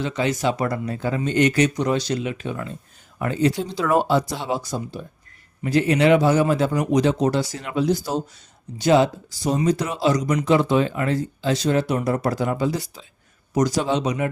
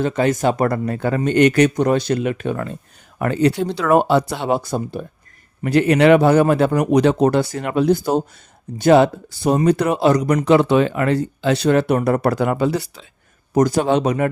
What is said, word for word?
काहीच सापडणार नाही, कारण मी एकही पुरावा शिल्लक ठेवला नाही. आणि इथे मित्रांनो आजचा हा भाग संपतोय. म्हणजे येणाऱ्या भागामध्ये आपण उद्या कोर्टात सीन आपल्याला दिसतो, ज्यात सौमित्र आर्ग्युमेंट करतोय आणि ऐश्वर्या तोंडावर पडताना आपल्याला दिसतंय. पुढचा भाग बघणार